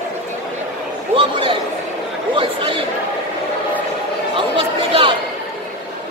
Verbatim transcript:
Boa, moleque. Boa, isso aí. Arruma as pegadas.